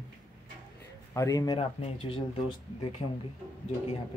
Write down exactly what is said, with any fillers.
और ये मेरा अपने यूजुअल दोस्त देखे होंगे जो कि यहाँ पे